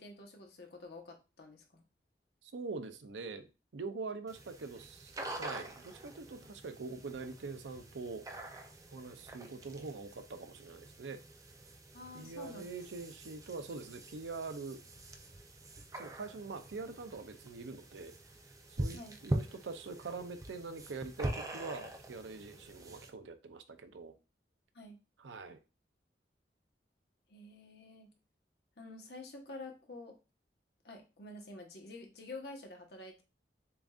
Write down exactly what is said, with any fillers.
店とお仕事することが多かったんですか？そうですね。両方ありましたけど、はい。どっちかというと確かに広告代理店さんとお話しすることの方が多かったかもしれないですね。ああ、そうなん ピーアール エージェンシーとはそうですね、ピーアール、その会社のまあ ピーアール 担当が別にいるので、そういう人たちと絡めて何かやりたいときは ピーアール エージェンシーも巻き込んでやってましたけど、はい。はい。ええあの、最初からこう、はい、ごめんなさい、今、じ、じ事業会社で働い